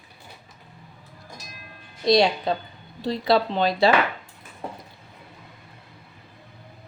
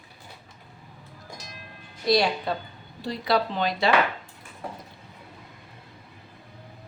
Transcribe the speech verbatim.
এই এক কাপ, দুই কাপ ময়দা,